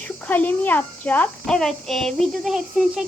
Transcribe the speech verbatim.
şu kalemi yapacak. Evet e, videoda hepsini çek.